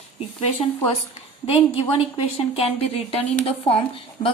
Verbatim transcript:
equation first. Then given equation can be written in the form